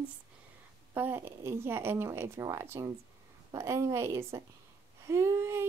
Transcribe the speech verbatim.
But yeah, anyway, if you're watching, but anyway, it's like, who